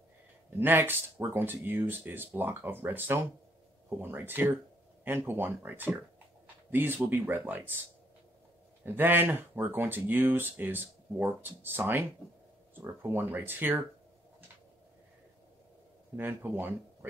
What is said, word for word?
Next, we're going to use is block of redstone. Put one right here, and put one right here. These will be red lights. And then we're going to use is warped sign. So we're going to put one right here, and then put one right